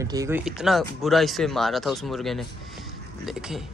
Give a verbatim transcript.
ठीक हुई। इतना बुरा इसे मारा था उस मुर्गे ने, देखें।